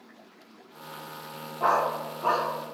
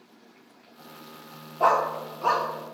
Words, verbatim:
(no speech)